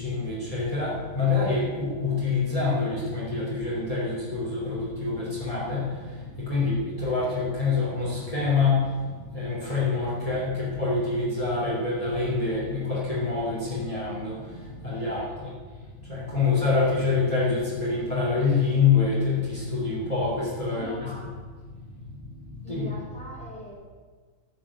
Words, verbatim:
eccetera, magari utilizzando gli strumenti di artificial intelligence per uso produttivo personale, e quindi trovarti, che ne so, uno schema, eh, un framework che puoi utilizzare per da vendere in qualche modo insegnando agli altri. Cioè, come usare artificial intelligence per imparare le lingue, te, ti studi un po' questo. In realtà